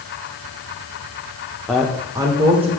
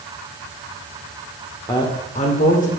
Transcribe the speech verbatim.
Uh, untold